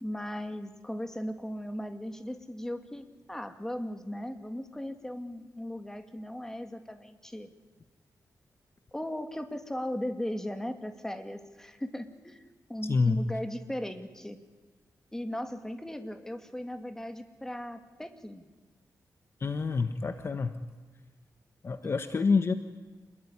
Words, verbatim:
Mas conversando com o meu marido, a gente decidiu que, ah, vamos, né? Vamos conhecer um, um lugar que não é exatamente o que o pessoal deseja, né, para as férias. Um, um Sim. lugar diferente. E, nossa, foi incrível. Eu fui, na verdade, para Pequim. Hum, bacana. Eu acho que hoje em dia